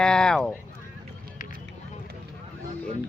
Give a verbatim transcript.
แล้วเห็น